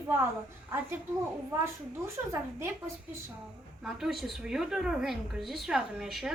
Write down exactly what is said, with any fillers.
бувало, а тепло у вашу душу завжди поспішало. Матусю, свою дорогеньку, зі святом я ще